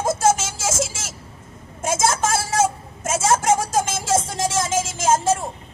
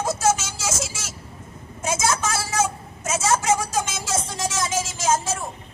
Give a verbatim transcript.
ప్రభుత్వం ఏం చేసింది, ప్రజాపాలన ప్రజాప్రభుత్వం ఏం చేస్తున్నది అనేది మీ అందరూ